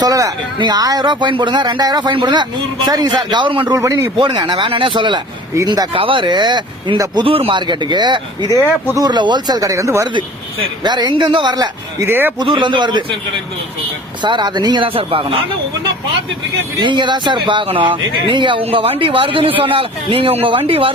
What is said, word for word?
சொல்லல. நீங்க ஆயிரம் ரூபாய் ஃபைன் போடுங்க, ரெண்டாயிரம் ரூபாய் ஃபைன் போடுங்க. சரிங்க சார், கவர்மெண்ட் ரூல் பண்ணி நீங்க போடுங்க, நான் வேணானே சொல்லல. இந்த கவரு இந்த புதூர் மார்க்கெட்டுக்கு இதே புதூர்ல ஹோல்சேல் கடையில இருந்து வருது, வேற எங்க இருந்தோ வரல, இதே புதூர்ல இருந்து வருது சார். அதை நீங்க தான் சார் பாக்கணும், நீங்க தான் சார் பாக்கணும். நீங்க உங்க வண்டி வருதுன்னு சொன்னால், நீங்க உங்க வண்டி